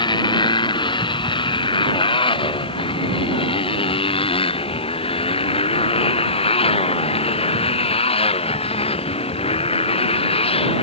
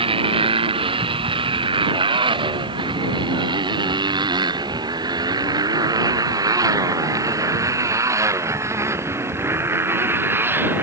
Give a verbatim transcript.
(no speech)